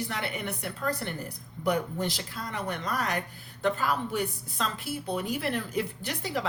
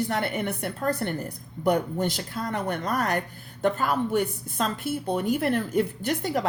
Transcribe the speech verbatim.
she's not an innocent person in this. But when Shekinah went live, the problem with some people, and even if, just think about